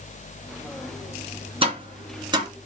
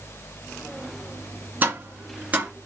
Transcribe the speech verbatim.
(no speech)